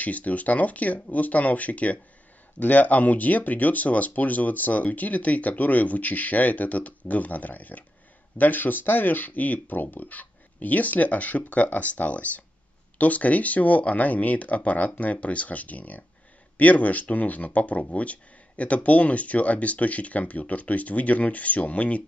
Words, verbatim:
чистой установки в установщике, для Amude придется воспользоваться утилитой, которая вычищает этот говнодрайвер. Дальше ставишь и пробуешь. Если ошибка осталась, то, скорее всего, она имеет аппаратное происхождение. Первое, что нужно попробовать, это полностью обесточить компьютер, то есть выдернуть все, монитор,